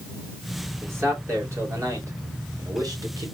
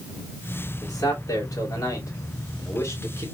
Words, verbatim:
He sat there till the night, and wished to keep